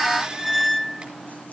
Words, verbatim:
(no speech)